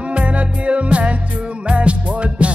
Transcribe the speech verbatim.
Man, I kill man, two man's world.